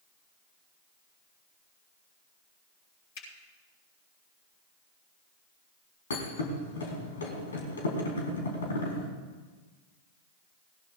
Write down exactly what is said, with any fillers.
(no speech)